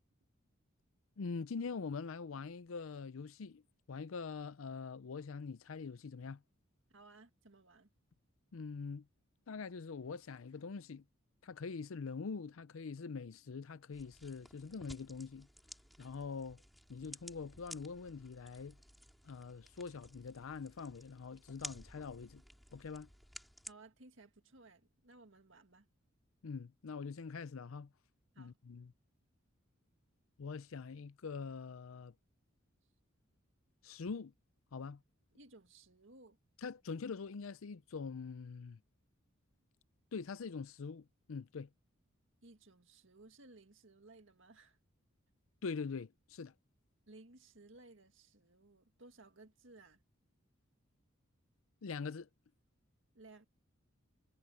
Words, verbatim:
嗯，今天我们来玩一个游戏，玩一个呃，我想你猜的游戏怎么样？好啊，怎么玩？嗯，大概就是我想一个东西，它可以是人物，它可以是美食，它可以是就是任何一个东西，然后你就通过不断的问问题来呃缩小你的答案的范围，然后直到你猜到为止，OK 吧？好啊，听起来不错哎，那我们玩吧。嗯，那我就先开始了哈。嗯好，嗯，我想一个食物，好吧？一种食物，它准确的说应该是一种。对，它是一种食物。嗯，对，一种食物是零食类的吗？对对对，是的。零食类的食物，多少个字啊？两个字。两